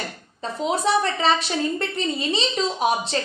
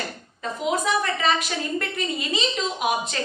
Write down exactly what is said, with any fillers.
The force of attraction in between any two objects